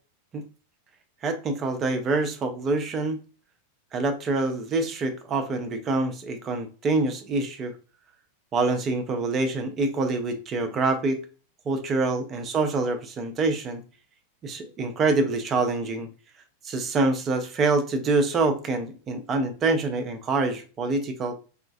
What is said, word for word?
Ethnical diverse population, electoral district often becomes a continuous issue, balancing population equally with geographic, cultural, and social representation is incredibly challenging. Systems that fail to do so can in- unintentionally encourage political